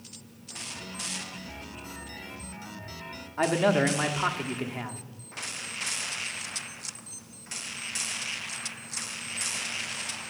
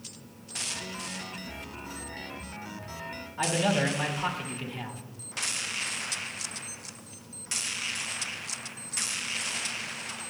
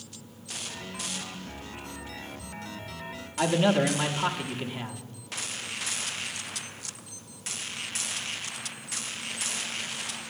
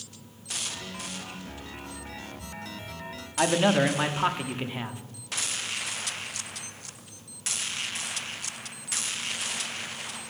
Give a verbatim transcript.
I have another in my pocket you can have.